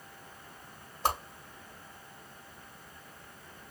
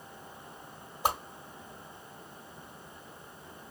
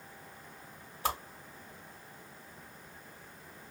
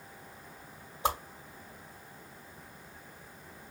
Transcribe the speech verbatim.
(no speech)